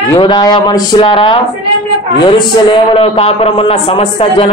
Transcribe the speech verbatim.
యూదాయ మనుషులారా, యెరూషలేములో కాపురమున్న సమస్త జన